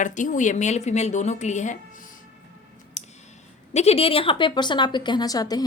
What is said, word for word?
करती हूँ, ये मेल फीमेल दोनों के लिए है। देखिए डियर, यहाँ पे पर्सन आपके कहना चाहते हैं